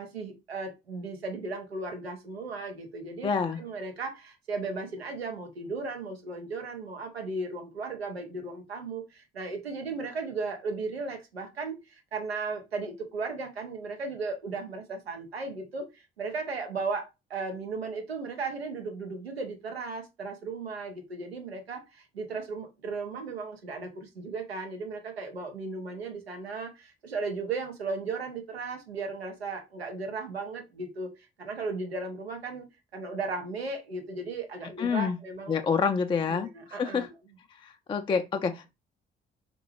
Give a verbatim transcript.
Masih, eee, bisa dibilang keluarga semua gitu. Jadi Ya. mungkin mereka saya bebasin aja mau tiduran, mau selonjoran, mau apa di ruang keluarga, baik di ruang tamu. Nah itu jadi mereka juga lebih rileks, bahkan karena tadi itu keluarga kan, mereka juga udah merasa santai gitu, mereka kayak bawa, eee, minuman itu mereka akhirnya duduk-duduk juga di teras, teras rumah gitu. Jadi mereka di teras rum rumah memang sudah ada kursi juga kan, jadi mereka kayak bawa minumannya di sana, terus ada juga yang selonjoran di teras biar ngerasa nggak gerah banget gitu. Karena kalau di dalam rumah kan karena udah rame gitu, jadi agak gerah Mhm, memang banyak orang gitu ya. heeh. Oke oke.